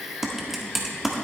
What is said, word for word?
(no speech)